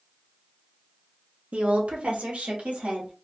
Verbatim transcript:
The old professor shook his head.